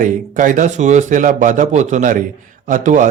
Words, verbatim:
कायदा सुव्यवस्थेला बाधा पोहोचवणारे अथवा